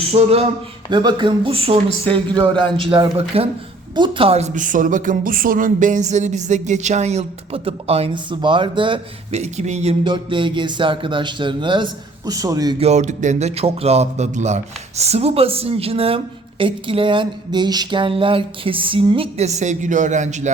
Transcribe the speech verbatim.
soru ve bakın bu soru sevgili öğrenciler, bakın bu tarz bir soru. Bakın bu sorunun benzeri bizde geçen yıl tıpatıp aynısı vardı ve iki bin yirmi dört L G S arkadaşlarınız bu soruyu gördüklerinde çok rahatladılar. Sıvı basıncını etkileyen değişkenler kesinlikle sevgili öğrenciler